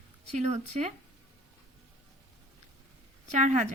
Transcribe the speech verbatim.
ছিল হচ্ছে চার হাজার।